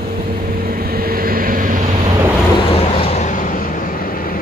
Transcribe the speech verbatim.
(no speech)